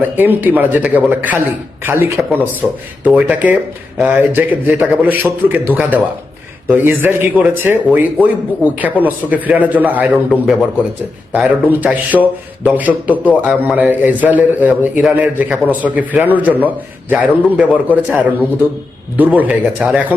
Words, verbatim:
MT মানে যেটাকে বলে খালি খালি ক্ষেপণাস্ত্র, তো ওইটাকে যেটাকে বলে শত্রুকে ধোঁকা দেওয়া। তো ইসরায়েল কি করেছে, ওই ওই ক্ষেপণাস্ত্রকে ফিরানোর জন্য আয়রন ডোম ব্যবহার করেছে। আয়রন ডোম চারশো ধ্বংসাত্মক মানে ইসরায়েলের ইরানের যে ক্ষেপণাস্ত্রকে ফিরানোর জন্য যে আয়রন ডোম ব্যবহার করেছে, আয়রন ডোম দুর্বল হয়ে গেছে। আর এখন